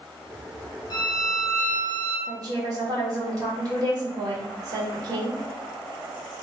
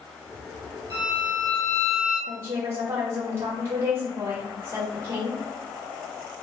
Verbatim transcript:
And Chambers, I thought I was only talking to a daisy boy, said the king.